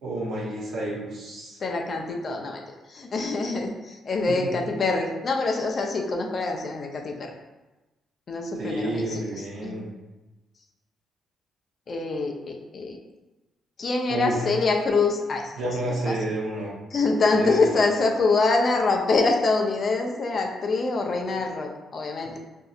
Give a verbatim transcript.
o Miley Cyrus. Te la canto y todo, no mentira. Es de Katy Perry. No, pero o sea, sí, conozco las canciones de Katy Perry. No sus primeros Sí, muy éxitos. bien. Eh, eh, eh. ¿Quién era Uf, Celia Cruz? Ah, esa ya me la es sé fácil. de una. Cantante de Sí. salsa cubana, rapera estadounidense, actriz o reina del rock, obviamente.